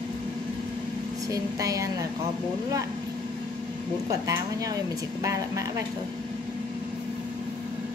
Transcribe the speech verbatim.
Trên tay ăn là có bốn loại, bốn quả táo với nhau, nhưng mà chỉ có ba loại mã vạch thôi.